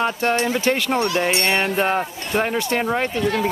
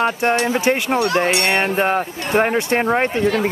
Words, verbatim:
Uh, invitational today, and uh, did I understand right that you're going to be